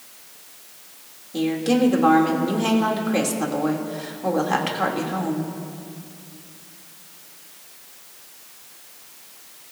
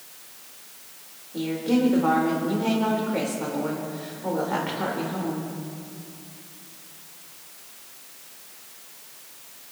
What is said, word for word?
Here, give me the varmint, and you hang on to Chris, my boy, or we'll have to cart you home.